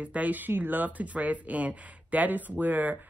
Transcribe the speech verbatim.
They, she loved to dress, and that is where